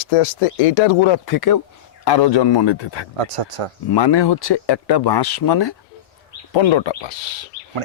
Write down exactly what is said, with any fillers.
আস্তে আস্তে এটার গোড়ার থেকেও আরো জন্ম নিতে থাকবে। আচ্ছা আচ্ছা, মানে হচ্ছে একটা বাঁশ মানে পনেরোটা পাশ।